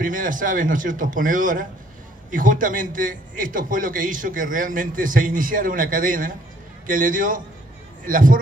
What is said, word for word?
primeras aves, ¿no es cierto?, ponedoras, y justamente esto fue lo que hizo que realmente se iniciara una cadena que le dio la forma